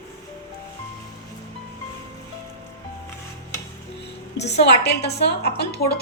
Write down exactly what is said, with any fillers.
जसं वाटेल तसं आपण थोडं